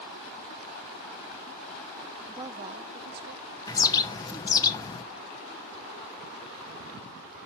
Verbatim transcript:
Bovell.